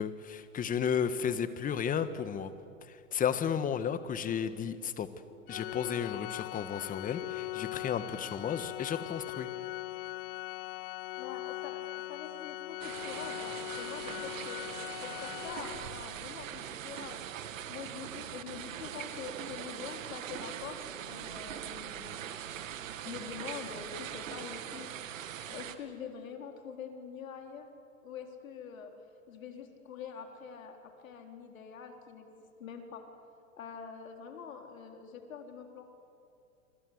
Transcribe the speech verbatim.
que je ne faisais plus rien pour moi. C'est à ce moment-là que j'ai dit stop. J'ai posé une rupture conventionnelle, j'ai pris un peu de chômage et j'ai reconstruit. Bah, ça, ça nécessite beaucoup de courage, hein, parce que moi, je sais que pour faire ça a énormément de courage. Moi, je me dis, je me dis tout le temps que que mes gosses, quand c'est ma force, euh, je me demande si c'est pas aussi, est-ce que je vais vraiment trouver mieux ailleurs? Ou est-ce que euh, je vais juste courir après, après un idéal qui n'existe même pas? Euh, vraiment, euh, j'ai peur de me planter.